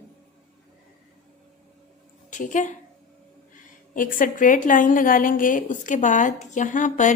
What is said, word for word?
ठीक है, एक स्ट्रेट लाइन लगा लेंगे। उसके बाद यहाँ पर